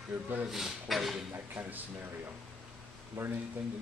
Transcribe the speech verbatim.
your ability to play in that kind of scenario? Learn anything